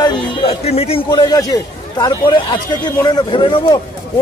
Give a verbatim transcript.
একটি মিটিং করে গেছে, তারপরে আজকে কি মনে ভেবে নেবো